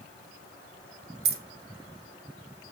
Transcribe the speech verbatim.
(no speech)